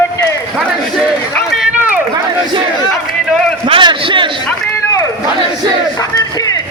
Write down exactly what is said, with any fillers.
Aminul Aminul